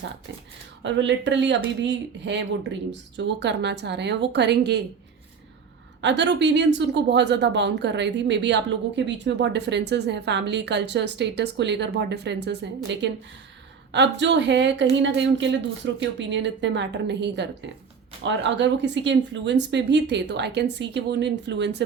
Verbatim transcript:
चाहते हैं, और वो लिटरली अभी भी है वो ड्रीम्स जो वो करना चाह रहे हैं, वो करेंगे। अदर ओपिनियंस उनको बहुत ज़्यादा बाउंड कर रही थी। मे बी आप लोगों के बीच में बहुत डिफरेंसेस हैं, फैमिली, कल्चर, स्टेटस को लेकर बहुत डिफरेंसेस हैं, लेकिन अब जो है कहीं ना कहीं उनके लिए दूसरों के ओपिनियन इतने मैटर नहीं करते हैं। और अगर वो किसी के इन्फ्लुएंस पे भी थे तो आई कैन सी कि वो उन इन्फ्लुएंस से